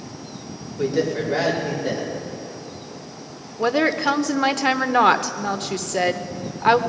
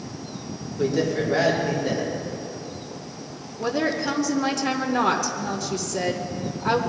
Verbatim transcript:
We differ radically then. Whether it comes in my time or not, Malchus said, I will